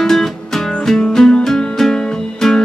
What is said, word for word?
(no speech)